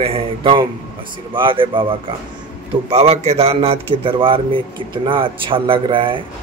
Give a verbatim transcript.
हैं एकदम आशीर्वाद है बाबा का। तो बाबा केदारनाथ के दरबार में कितना अच्छा लग रहा है।